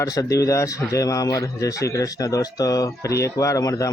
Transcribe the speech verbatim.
સદદેવીદાસ, જય મા અમર, જય શ્રી કૃષ્ણ. દોસ્તો ફરી એકવાર અમરધામ